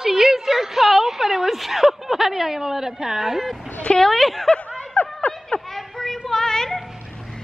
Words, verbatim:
She used her coat, but it was so funny. I'm gonna let it pass. Kaylee?